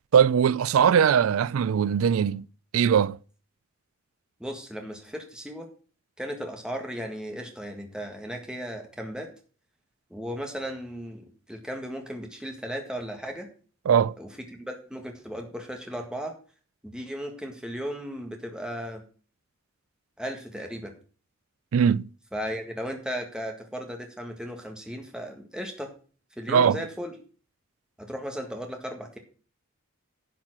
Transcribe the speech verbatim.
طيب والاسعار يا احمد والدنيا دي ايه بقى؟ بص، لما سافرت سيوة كانت الأسعار يعني قشطة. يعني انت هناك هي كامبات، ومثلا الكامب ممكن بتشيل ثلاثة ولا حاجة، اه. وفي كامبات ممكن تبقى أكبر شوية تشيل أربعة. دي ممكن في اليوم بتبقى ألف تقريبا. امم. فيعني لو انت ك- كفرد هتدفع مئتين وخمسين فقشطة في اليوم زي اه. الفل. هتروح مثلا تقعد لك أربع أيام.